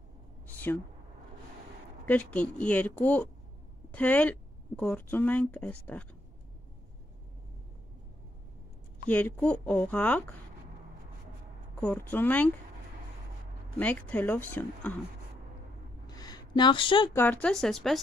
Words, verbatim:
Սյուն։ Կրկին երկու թել գործում ենք այստեղ։ Երկու օղակ գործում ենք մեկ թելով սյուն։ Ահա։ Նախշը կարծես այսպես